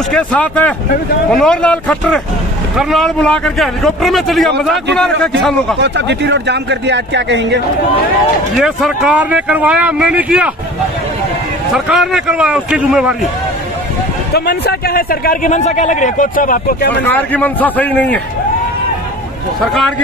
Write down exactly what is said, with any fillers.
उसके साथ है मनोहर लाल खट्टर, करनाल बुला करके हेलीकॉप्टर में चली गया। मजाक उड़ा रखा किसानों का। तो जीटी रोड जाम कर दिया, आज क्या कहेंगे? ये सरकार ने करवाया, हमने नहीं किया, सरकार ने करवाया, उसकी जिम्मेवारी। तो मंशा क्या है सरकार की? मंशा क्या लग रही है कोच साहब आपको? क्या सरकार की मंशा सही नहीं है? सरकार की